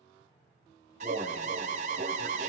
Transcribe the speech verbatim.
Warning.